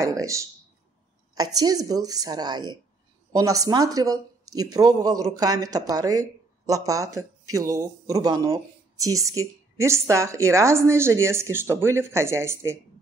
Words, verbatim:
Отец был в сарае. Он осматривал и пробовал руками топоры, лопаты, пилу, рубанок, тиски, верстак и разные железки, что были в хозяйстве.